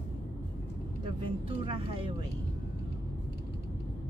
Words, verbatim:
the Ventura Highway.